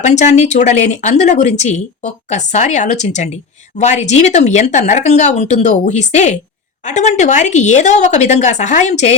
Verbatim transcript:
ప్రపంచాన్ని చూడలేని అంధుల గురించి ఒక్కసారి ఆలోచించండి. వారి జీవితం ఎంత నరకంగా ఉంటుందో ఊహిస్తే అటువంటి వారికి ఏదో ఒక విధంగా సహాయం చేయ